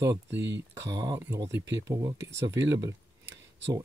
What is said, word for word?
the car nor the paperwork is available. So